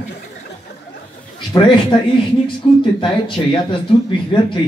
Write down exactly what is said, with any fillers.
Sprecht da ich nichts gute Deutsche, ja, das tut mich wirklich